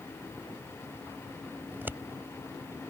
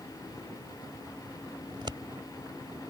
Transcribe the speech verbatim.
(no speech)